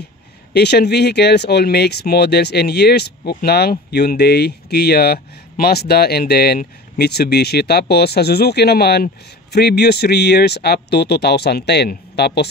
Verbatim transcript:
Asian vehicles, all makes, models, and years ng Hyundai, Kia, Mazda, and then Mitsubishi. Tapos sa Suzuki naman, previous three years up to two thousand ten. Tapos